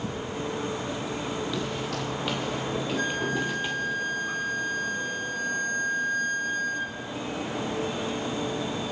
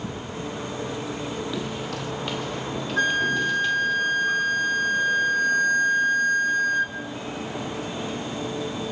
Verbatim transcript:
(no speech)